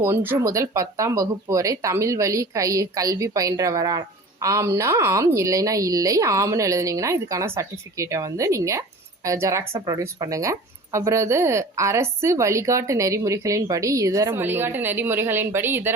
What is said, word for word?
ஒன்று முதல் பத்தாம் வகுப்பு வரை தமிழ் வழி கை கல்வி பயின்றவரா? ஆம்னா ஆம், இல்லைன்னா இல்லை. ஆம்னு எழுதுனீங்கன்னா இதுக்கான சர்டிஃபிகேட்டை வந்து நீங்கள் ஜெராக்ஸை ப்ரொடியூஸ் பண்ணுங்கள். அப்புறம் அது அரசு வழிகாட்டு நெறிமுறைகளின்படி இதர வழிகாட்டு நெறிமுறைகளின்படி இதர